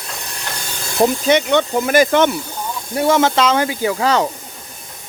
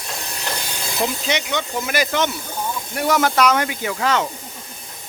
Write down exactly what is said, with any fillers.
ผมเช็ครถผมไม่ได้ซ่อมนึกว่ามาตามให้ไปเกี่ยวข้าว